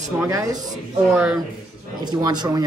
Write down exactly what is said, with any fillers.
small guys, or if you want showing